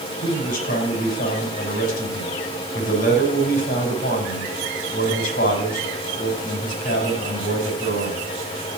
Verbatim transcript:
who of this crime will be found and arrested him. If the letter will be found upon him, or in his father's, or in his cabin on board the Pharaoh.